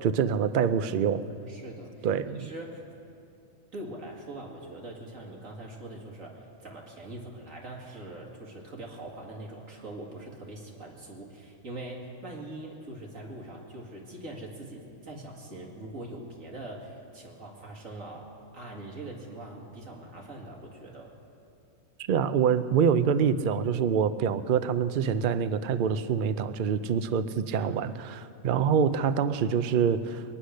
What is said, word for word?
就正常的代步使用。是的，对。其实对我来说吧，我觉得就像你刚才说的，就是怎么便宜怎么来。但是就是特别豪华的那种车，我不是特别喜欢租，因为万一就是在路上，就是即便是自己再小心，如果有别的情况发生了啊，你这个情况比较麻烦的，我觉得。是啊，我我有一个例子哦，就是我表哥他们之前在那个泰国的苏梅岛，就是租车自驾玩，然后他当时就是